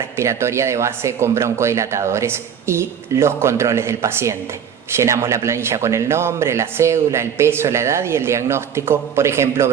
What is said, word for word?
respiratoria de base con broncodilatadores y los controles del paciente. Llenamos la planilla con el nombre, la cédula, el peso, la edad y el diagnóstico, por ejemplo,